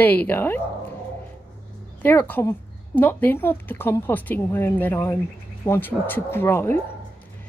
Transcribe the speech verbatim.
There you go. They're a com not they're not the composting worm that I'm wanting to grow.